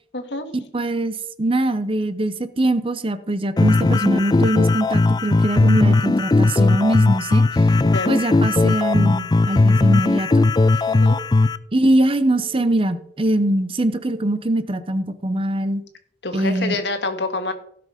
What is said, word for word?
Ujú. Y pues nada, de, de ese tiempo, o sea, pues ya con esta persona no tuve más contacto, creo que era como la de contrataciones, no sé, pues ya pasé al, al jefe inmediato. Ujú. Y, ay, no sé, mira, em, siento que él como que me trata un poco mal. Tu jefe te eh, trata un poco mal.